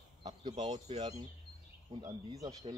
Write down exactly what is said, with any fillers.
abgebaut werden. Und an dieser Stelle